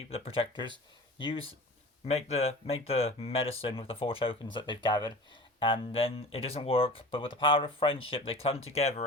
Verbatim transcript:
the protectors use make the make the medicine with the four tokens that they've gathered, and then it doesn't work. But with the power of friendship, they come together